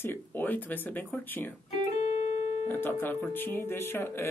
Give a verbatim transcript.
Esse oito vai ser bem curtinho. Eu toco ela curtinha e deixa... É,